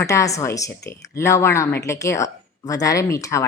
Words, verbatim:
ખટાશ હોય છે તે. લવણમ એટલે કે વધારે મીઠાવાળા